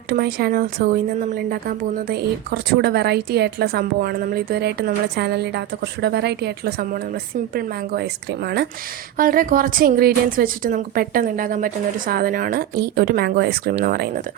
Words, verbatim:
To my channel. So ഇന്ന് നമ്മൾ ഉണ്ടാക്കാൻ പോകുന്നത് ഈ കുറച്ചുകൂടെ വെറൈറ്റി ആയിട്ടുള്ള സംഭവമാണ്. നമ്മൾ ഇതുവരെയായിട്ട് നമ്മുടെ ചാനലിലിടാത്ത കുറച്ചുകൂടെ വെറൈറ്റി ആയിട്ടുള്ള സംഭവമാണ് നമ്മുടെ സിമ്പിൾ മാംഗോ ഐസ്ക്രീമാണ്. വളരെ കുറച്ച് ഇൻഗ്രീഡിയൻസ് വെച്ചിട്ട് നമുക്ക് പെട്ടെന്ന് ഉണ്ടാക്കാൻ പറ്റുന്ന ഒരു സാധനമാണ് ഈ ഒരു മാംഗോ ഐസ്ക്രീം എന്ന് പറയുന്നത്.